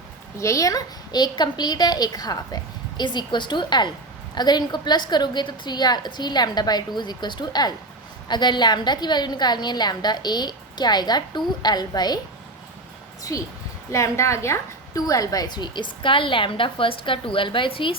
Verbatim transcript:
यही है ना, एक कंप्लीट है एक हाफ है, इज़ इक्वल्स टू एल। अगर इनको प्लस करोगे तो three three lambda by two is equals to L. अगर लैम्डा की वैल्यू निकालनी है, लैम्डा ए क्या आएगा, to L by three. Lambda आ गया टू एल बाई थ्री, इसका लैम्डा फर्स्ट का टू एल बाई थ्री,